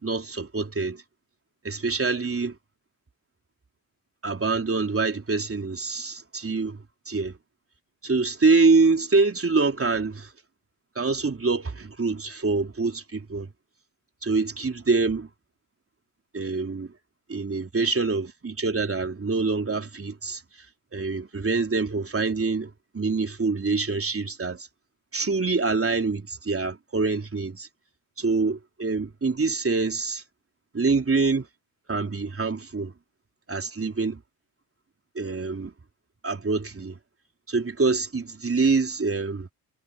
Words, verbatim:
not supported, especially abandoned while the person is still there. So staying staying too long can can also block growth for both people. So it keeps them um in a version of each other that no longer fits. um It prevents them from finding meaningful relationships that truly align with their current needs. So um in this sense, lingering can be harmful as leaving um abruptly. So because it delays um